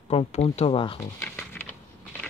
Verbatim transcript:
con punto bajo.